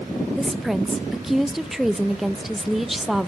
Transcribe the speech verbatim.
This prince, accused of treason against his liege sovereign,